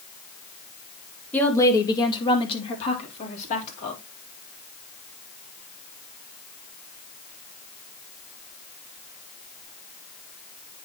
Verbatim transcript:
The old lady began to rummage in her pocket for her spectacle.